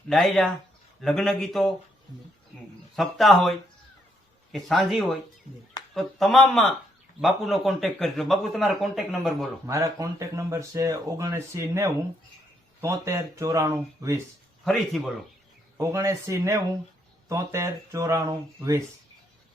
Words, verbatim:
ડાયરા, લગ્ન ગીતો, સપ્તાહ હોય કે સાંજી હોય તો તમામમાં બાપુનો કોન્ટેક્ટ કરજો. બાપુ તમારો કોન્ટેક્ટ નંબર બોલો. મારા કોન્ટેક્ટ નંબર છે ઓગણએસી નેવું તોતેર ચોરાણું વીસ. ફરીથી બોલો. ઓગણએસી નેવું તોતેર ચોરાણું વીસ.